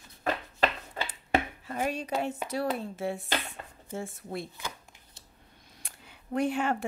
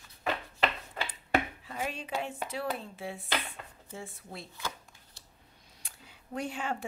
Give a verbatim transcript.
How are you guys doing this this week? We have the